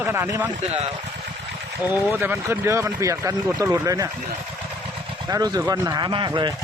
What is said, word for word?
ขนาดนี้มั้งโอ้แต่มันขึ้นเยอะมันเบียดกันอุตลุดเลยเนี่ยน่ารู้สึกว่าหนามากเลย